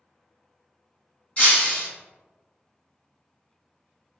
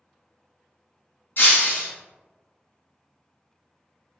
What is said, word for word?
(no speech)